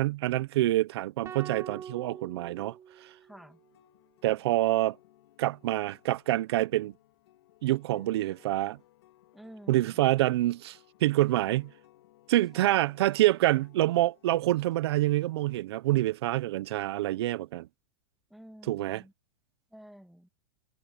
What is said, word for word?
อันอันนั้นคือฐานความเข้าใจตอนที่เขาออกกฎหมายเนาะค่ะแต่พอกลับมากลับกันกลายเป็นยุคของบุหรี่ไฟฟ้าบุหรี่ไฟฟ้าดันผิดกฎหมายซึ่งถ้าถ้าเทียบกันเรามองเราคนธรรมดายังไงก็มองเห็นครับบุหรี่ไฟฟ้ากับกัญชาอะไรแย่กว่ากันถูกไหม